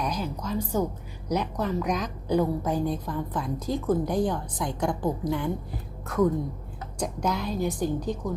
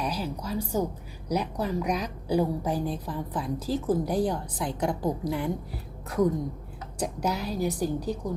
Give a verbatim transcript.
แห่งความสุขและความรักลงไปในความฝันที่คุณได้หยอดใส่กระปุกนั้นคุณจะได้ในสิ่งที่คุณ